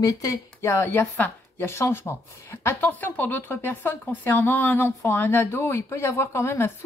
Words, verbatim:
mettez, il y a, y a fin, il y a changement. Attention pour d'autres personnes concernant un enfant, un ado, il peut y avoir quand même un